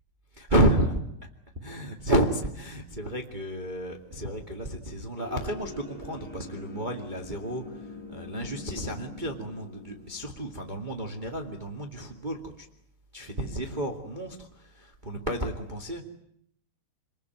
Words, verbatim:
C'est c'est- c'est vrai que c'est vrai que là cette saison là. Après moi je peux comprendre parce que le moral il est à zéro. Euh, L'injustice, il n'y a rien de pire dans le monde du surtout, enfin dans le monde en général, mais dans le monde du football quand tu, tu fais des efforts monstres pour ne pas être récompensé.